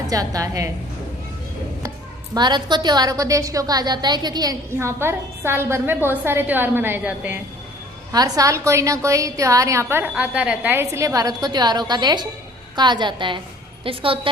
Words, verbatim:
जाता है। भारत को त्योहारों का देश क्यों कहा जाता है? क्योंकि यहाँ पर साल भर में बहुत सारे त्योहार मनाए जाते हैं। हर साल कोई ना कोई त्योहार यहाँ पर आता रहता है, इसलिए भारत को त्योहारों का देश कहा जाता है। तो इसका उत्तर